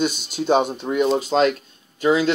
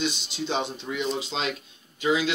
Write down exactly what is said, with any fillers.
This is two thousand three, it looks like. During this